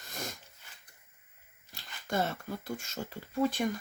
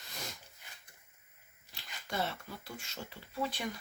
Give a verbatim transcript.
Так, ну тут що тут? Путін